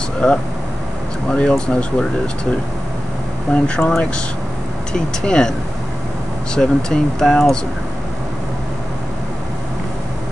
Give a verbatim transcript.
Uh, somebody else knows what it is too. Plantronics T ten, seventeen thousand.